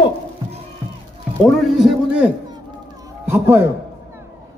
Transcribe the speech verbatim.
오늘 이 세 분이 바빠요.